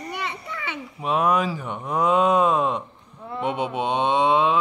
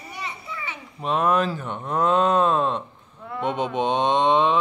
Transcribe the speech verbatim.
Banyak kan? Banyak. Oh. Bawa-bawa.